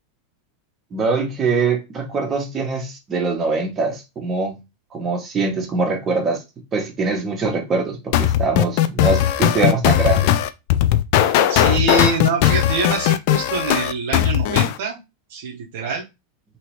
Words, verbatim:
Bro, ¿y qué recuerdos tienes de los noventas? ¿Cómo, cómo sientes, cómo recuerdas? Pues si tienes muchos recuerdos, porque estábamos, no es que estuviéramos tan grandes. Sí, no, fíjate, yo nací justo en el año noventa, sí, literal.